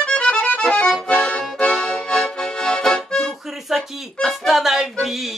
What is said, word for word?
Друг рысаки, останови!